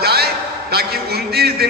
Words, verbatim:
जाए ताकि उनतीस दिन